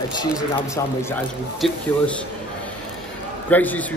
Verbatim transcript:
Cheese and ham sandwich that is ridiculous. Great cheese.